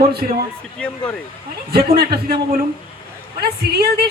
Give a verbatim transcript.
কোন cinema? CPM করে যে কোনো একটা সিনেমা বলুন। ওরা সিরিয়াল দিয়ে